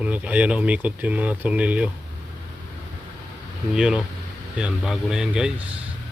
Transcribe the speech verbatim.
Ayaw na umikot yung mga tornilyo. Yun o. Yan, bago na yan guys.